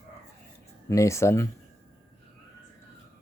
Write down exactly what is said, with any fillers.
Nissan